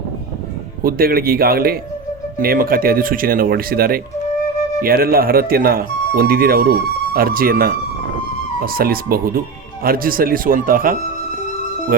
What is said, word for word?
ಹುದ್ದೆಗಳಿಗೆ ಈಗಾಗಲೇ ನೇಮಕಾತಿ ಅಧಿಸೂಚನೆಯನ್ನು ಹೊರಡಿಸಿದ್ದಾರೆ. ಯಾರೆಲ್ಲ ಅರ್ಹತೆಯನ್ನು ಹೊಂದಿದ್ದೀರಿ ಅವರು ಅರ್ಜಿಯನ್ನು ಸಲ್ಲಿಸಬಹುದು. ಅರ್ಜಿ ಸಲ್ಲಿಸುವಂತಹ